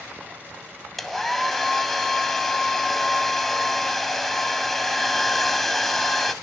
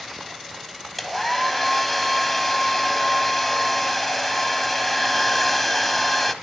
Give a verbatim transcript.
(no speech)